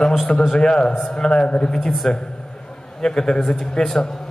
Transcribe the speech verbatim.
Потому что даже я вспоминаю на репетициях некоторые из этих песен.